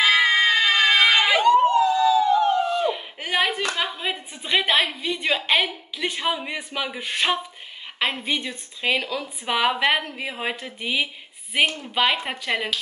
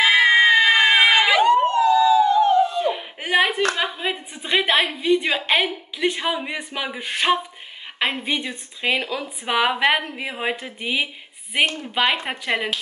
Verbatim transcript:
Leute, wir machen heute zu dritt ein Video. Endlich haben wir es mal geschafft, ein Video zu drehen. Und zwar werden wir heute die Sing Weiter Challenge